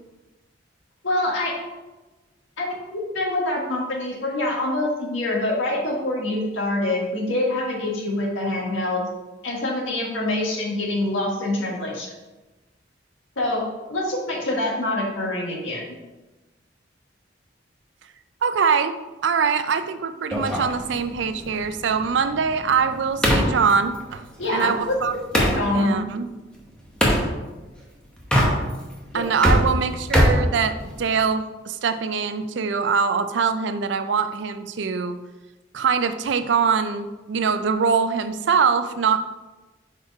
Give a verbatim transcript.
Well, I I mean, we've been with our company for, yeah, almost a year, but right before you started, we did have an issue with the handheld and some of the information getting lost in translation. So let's just make sure that's not occurring again. Okay. All right. I think we're pretty much on the same page here. So Monday, I will see John. Yeah. And I will talk to him. And I will make sure that Dale stepping in too, I'll, I'll tell him that I want him to kind of take on, you know, the role himself, not